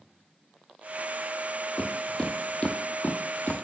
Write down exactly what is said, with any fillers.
(no speech)